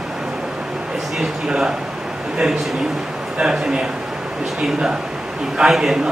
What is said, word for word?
S C S ಟಿಗಳ ಹಿತರಕ್ಷಣೆ ಹಿತರಕ್ಷಣೆಯ ದೃಷ್ಟಿಯಿಂದ ಈ ಕಾಯ್ದೆಯನ್ನು